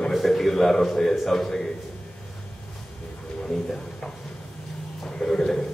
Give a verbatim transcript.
repetir la rosa y el sauce, que es muy bonita. Espero que les